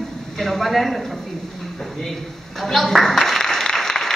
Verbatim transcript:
que nos va a leer nuestro film. Aplausos.